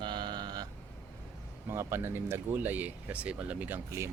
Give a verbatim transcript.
uh, mga pananim na gulay eh, kasi malamig ang klima.